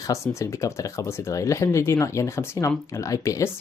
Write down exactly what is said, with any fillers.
خاص نتنبيك بطريقه بسيطه. غير الحل اللي دينا يعني خمسين الاي بي اس